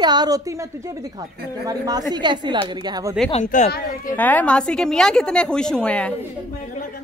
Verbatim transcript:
तैयार होती मैं तुझे भी दिखाती हूँ हमारी मासी कैसी लग रही है। वो देख अंकल है, मासी के मियाँ कितने खुश हुए हैं।